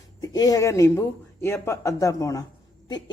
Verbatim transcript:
ਤੇ ਇਹ ਹੈਗਾ ਨਿੰਬੂ, ਇਹ ਆਪਾਂ ਅੱਧਾ ਪਾਉਣਾ। ਤੇ